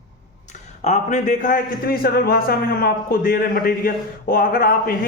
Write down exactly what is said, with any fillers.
आपने देखा है कितनी सरल भाषा में हम आपको दे रहे मटेरियल, और अगर आप यहीं